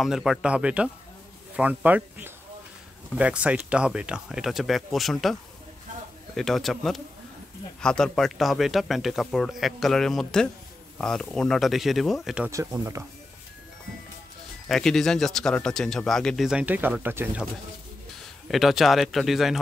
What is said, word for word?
সামনের পার্টটা হবে এটা ফ্রন্ট পার্ট, ব্যাক সাইডটা হবে এটা, এটা হচ্ছে ব্যাক পোর্শনটা, এটা হচ্ছে আপনার হাতার পার্টটা হবে এটা, প্যান্টের কাপড় এক কালারের মধ্যে। আর ওড়নাটা দেখিয়ে দেবো, এটা হচ্ছে ওড়নাটা, একই ডিজাইন জাস্ট কালারটা চেঞ্জ হবে, আগের ডিজাইনটাই কালারটা চেঞ্জ হবে। এটা হচ্ছে আর একটা ডিজাইন।